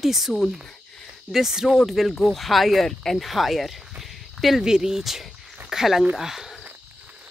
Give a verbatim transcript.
Pretty soon this road will go higher and higher till we reach Khalanga.